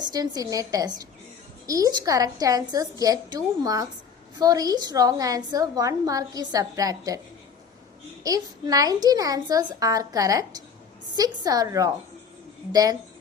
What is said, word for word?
questions in a test. Each correct answers get two marks. For each wrong answer, one mark is subtracted. If nineteen answers are correct, six are wrong, then